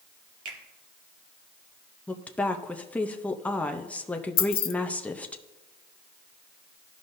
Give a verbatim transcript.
looked back with faithful eyes like a great mastiff